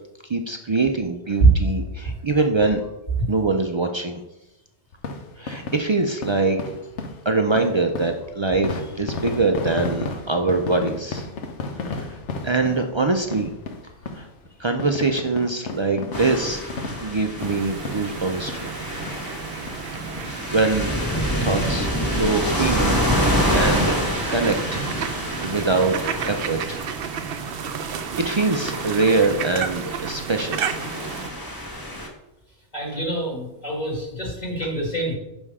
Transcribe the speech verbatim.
keeps creating beauty even when no one is watching. It feels like a reminder that life is bigger than our worries. And honestly, conversations like this give me goosebumps too. When thoughts flow freely and connect without effort, it feels rare and special. And you know, I was just thinking the same.